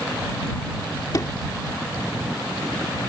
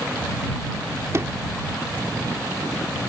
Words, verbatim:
(no speech)